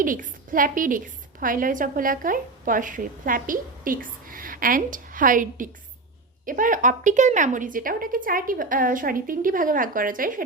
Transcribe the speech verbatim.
Disk, flappy disk, ফয়লয় সফলাকার পরশই, flappy disk and hard disk. এবার optical memory যেটা, ওটাকে চারটি সরি তিনটি ভাগে ভাগ করা যায়।